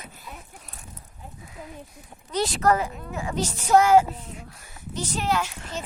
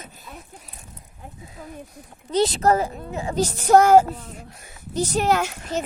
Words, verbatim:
Wiesz, wiesz co, wiesz, jak